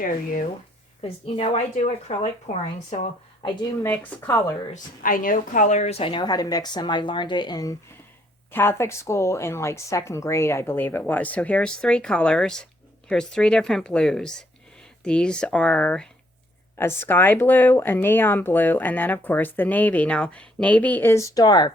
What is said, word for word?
show you, because you know I do acrylic pouring, so I do mix colors. I know colors. I know how to mix them. I learned it in Catholic school in like second grade, I believe it was. So here's three colors. Here's three different blues. These are a sky blue, a neon blue, and then of course the navy. Now, navy is dark.